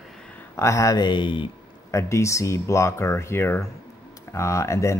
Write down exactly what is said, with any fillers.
I have a, a D C blocker here, uh, and then